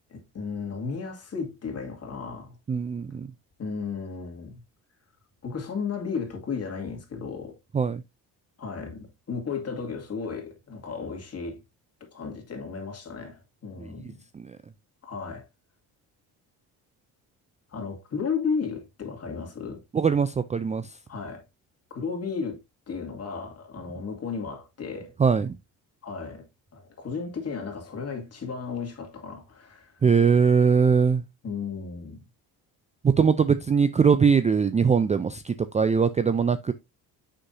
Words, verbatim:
うん、飲みやすいって言えばいいのかな。うんうん。僕そんなビール得意じゃないんですけど、はい。はい。向こう行った時はすごいなんか美味しいと感じて飲めましたね。うん、いいですね。はい。あの黒ビールってわかります？わかりますわかります。はい。黒ビールっていうのがあの向こうにもあって、はい。はい。個人的にはなんかそれが一番美味しかったかな。へえ。うん。もともと別に黒ビール日本でも好きとかいうわけでもなく